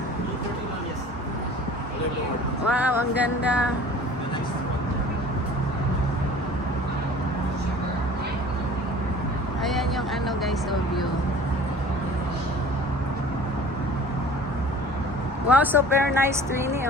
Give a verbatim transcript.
Wow, ang ganda. Ayan yung ano guys, so view. Wow, super nice, Twinnie.